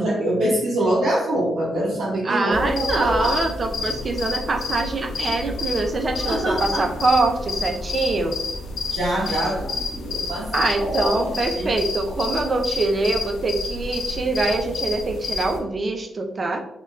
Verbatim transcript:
Eu pesquiso logo as roupas, eu quero saber que Ai, roupa não, eu tô pesquisando a passagem aérea primeiro. Você já tirou seu passaporte certinho? Já, já. Ah, então, perfeito. Como eu não tirei, eu vou ter que tirar e a gente ainda tem que tirar o visto, tá?